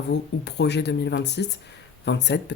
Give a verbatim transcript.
ou projet deux mille vingt-six, vingt-sept peut-être.